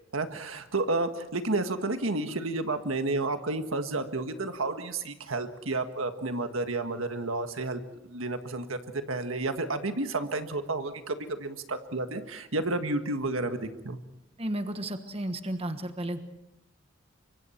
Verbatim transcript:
है ना? तो अ, लेकिन ऐसा होता है ना कि इनिशियली जब आप नए-नए हो, आप कहीं फँस जाते होगे, then how do you seek help कि आप अपने मदर या मदर इन लॉ से हेल्प लेना पसंद करते थे पहले या फिर अभी भी समटाइम्स होता होगा कि कभी-कभी हम स्टक हो जाते हैं या फिर आप यूट्यूब वगैरह पे देखते हो? नहीं, मेरे को तो सबसे इंस्टेंट आंसर पहले